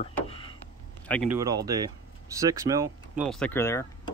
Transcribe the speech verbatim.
I can do it all day. Six mil, a little thicker there.